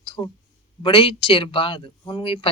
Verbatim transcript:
ਬੜੇ ਚਿਰ ਬਾਅਦ ਉਹਨੂੰ ਇਹ